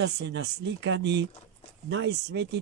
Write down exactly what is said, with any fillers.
da se naslika ni najsvetiji